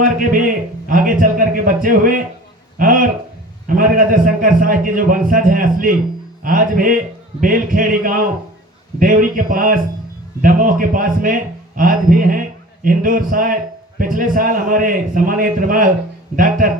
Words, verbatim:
के भी आगे चल कर के बच्चे हुए और हमारे राजा शंकर साहब के जो वंशज हैं असली आज भी बेलखेड़ी गांव देवरी के पास दमोह के पास में आज भी हैं। इंदौर साहब पिछले साल हमारे सम्मानित रुमाल डॉक्टर